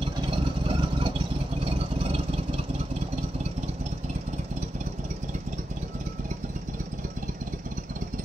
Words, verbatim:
(no speech)